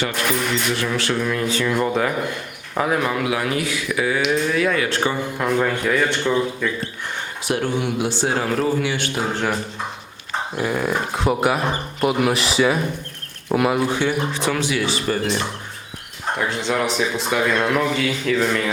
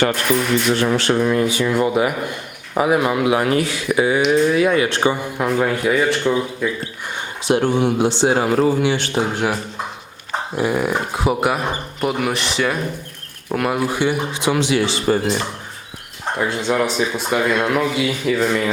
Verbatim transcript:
Ptaczków widzę, że muszę wymienić im wodę, ale mam dla nich yy, jajeczko. Mam dla nich jajeczko, jak zarówno dla seram również, także yy, kwoka, podnoś się, bo maluchy chcą zjeść pewnie. Także zaraz je postawię na nogi i wymienię.